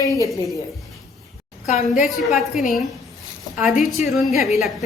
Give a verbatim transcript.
घेतलेली आहे. कांद्याची पात की नाही आधी चिरून घ्यावी लागते.